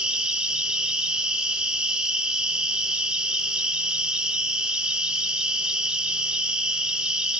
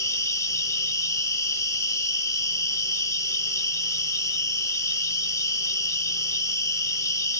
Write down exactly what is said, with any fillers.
(no speech)